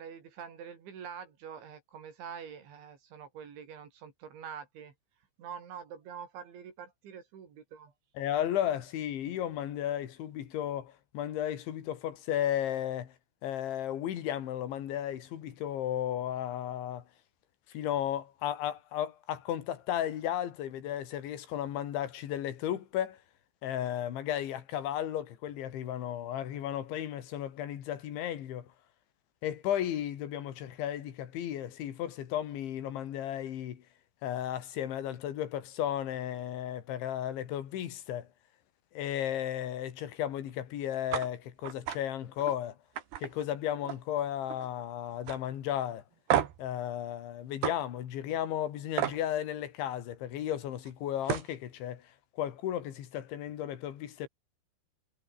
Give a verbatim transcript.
di difendere il villaggio e come sai eh, sono quelli che non sono tornati. No, no, dobbiamo farli ripartire subito. E allora sì, io manderei subito, manderei subito forse eh, William, lo manderei subito a, fino a, a- a- a contattare gli altri, vedere se riescono a mandarci delle truppe, eh, magari a cavallo, che quelli arrivano, arrivano prima e sono organizzati meglio. E poi dobbiamo cercare di capire, sì, forse Tommy lo manderei eh, assieme ad altre due persone per eh, le provviste e cerchiamo di capire che cosa c'è ancora, che cosa abbiamo ancora da mangiare. Eh, vediamo, giriamo, bisogna girare nelle case, perché io sono sicuro anche che c'è qualcuno che si sta tenendo le provviste